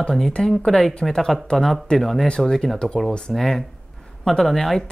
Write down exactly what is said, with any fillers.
あとにてんくらい決めたかったなっていうのはね、正直なところですね。まあ、ただね、相手